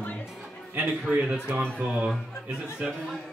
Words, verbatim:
And in Korea, that's gone for, is it seven?